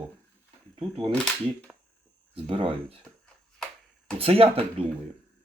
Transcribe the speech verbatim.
Тут вони всі збираються. Оце я так думаю.